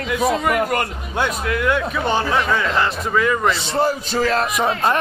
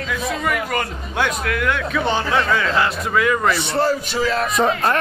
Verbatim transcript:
It's a rerun. Let's, uh, come on, let me, it has to be a rerun. Slow to react. So,